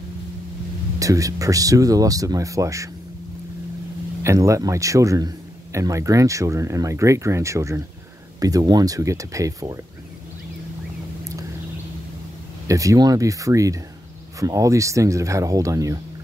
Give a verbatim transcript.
to pursue the lust of my flesh and let my children and my grandchildren and my great-grandchildren be the ones who get to pay for it. If you want to be freed from all these things that have had a hold on you,